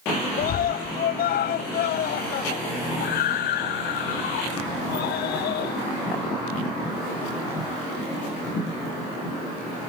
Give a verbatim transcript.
(no speech)